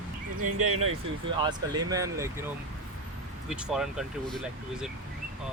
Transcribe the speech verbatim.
In India, you know, if you, if you ask a layman, like, you know, which foreign country would you like to visit?